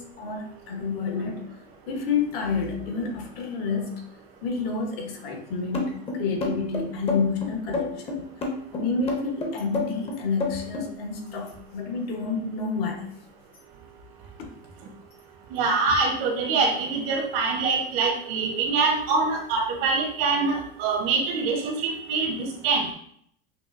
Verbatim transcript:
or unavoided, we feel tired even after rest. We lose excitement, creativity, and emotional connection. We may feel empty and anxious and stuck, but we don't know why. Yeah, I totally agree with your point. Like like living and on autopilot can uh, make a relationship feel distant.